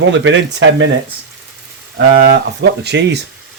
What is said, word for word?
I've only been in ten minutes. Uh, I forgot the cheese.